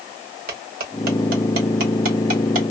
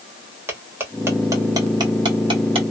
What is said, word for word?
(no speech)